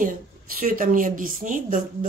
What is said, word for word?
Все это мне объяснить.